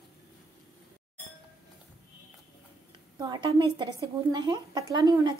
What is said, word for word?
तो आटा हमें इस तरह से गूंदना है, पतला नहीं होना